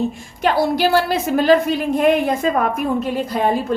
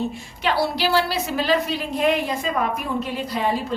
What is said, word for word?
क्या उनके मन में सिमिलर फीलिंग है या सिर्फ आप ही उनके लिए ख्याली